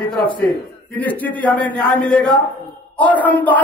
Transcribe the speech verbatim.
की तरफ से कि निश्चित ही हमें न्याय मिलेगा और हम